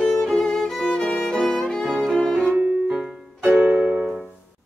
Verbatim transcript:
(no speech)